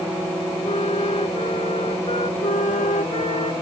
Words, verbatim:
(no speech)